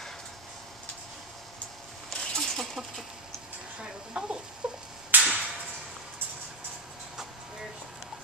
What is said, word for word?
Oh.